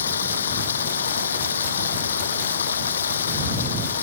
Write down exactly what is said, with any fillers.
(no speech)